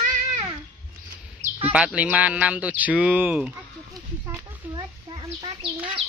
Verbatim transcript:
empat, lima, enam, tujuh. satu, dua, tiga, empat, lima,